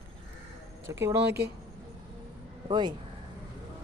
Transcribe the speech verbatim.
ചൊക്കെ ഇവിടെ നോക്കിയേ. ഓയ്